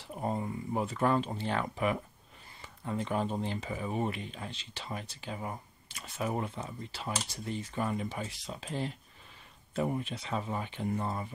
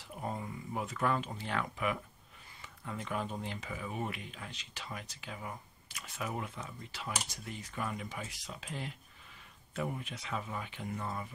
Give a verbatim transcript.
on, well, the ground on the output and the ground on the input are already actually tied together. So all of that will be tied to these grounding posts up here. Then we'll just have like another